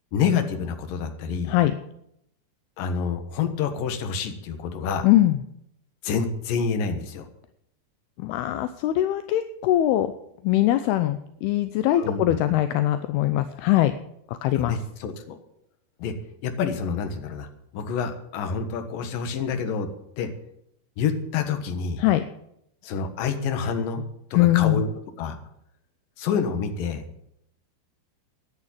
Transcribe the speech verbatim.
ネガティブなことだったり、はい。あの、本当はこうして欲しいっていうことが、うん。全然言えないんですよ。まあ、それは結構皆さん言いづらいところうん。じゃないかなと思います。はい、わかりそうね、ます。そうそう。で、やっぱりその、なんて言うんだろうな、僕が、あ、本当はこうして欲しいんだけどって言った時に、はい。その相手の反応とうか顔ん。とか、そういうのを見て